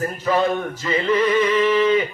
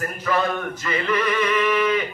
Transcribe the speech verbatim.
central জেলে